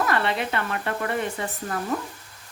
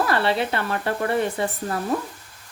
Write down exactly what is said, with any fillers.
అలాగే టమాటా కూడా వేసేస్తున్నాము.